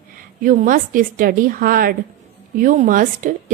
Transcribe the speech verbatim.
You must study hard. You must